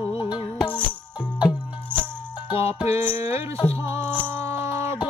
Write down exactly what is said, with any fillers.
পাপের সব